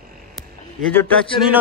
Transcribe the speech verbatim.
ये जो टच नहीं